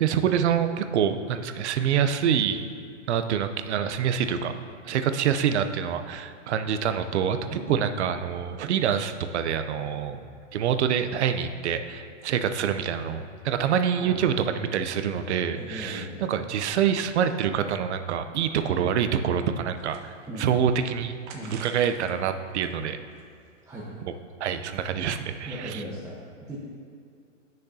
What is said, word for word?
で、そこでその結構、なんですかね、住みやすいなっていうのは、あの住みやすいというか、生活しやすいなっていうのは感じたのと、あと結構なんかあの、フリーランスとかであの、リモートでタイに行って生活するみたいなのを、なんかたまに YouTube とかで見たりするので、なんか実際住まれてる方のなんかいいところ悪いところとかなんか総合的に伺えたらなっていうので、はい。おはい、そんな感じですね。